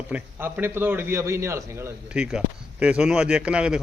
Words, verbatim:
ਆਪਣੇ ਆਪਣੇ ਭਦੌੜ ਵੀ ਆ ਬਈ ਨਿਹਾਲ ਸਿੰਘ ਵਾਲਾ ਜੀ। ਠੀਕ ਆ, ਤੇ ਤੁਹਾਨੂੰ ਅੱਜ ਇੱਕ ਨਗ